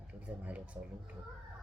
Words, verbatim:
ถึงสมัยหลวงสองลุงถูก